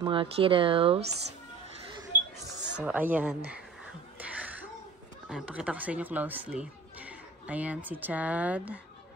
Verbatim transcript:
mga kiddos. So, ayan. Ayan, pakita ko sa inyo closely. Ayan si Chad.